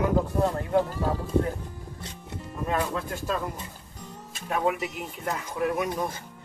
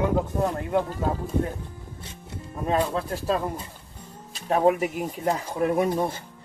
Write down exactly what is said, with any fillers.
বুঝলে আমি আবার চেষ্টা করবো ডাবল ডিগিং কিলা করে বন্য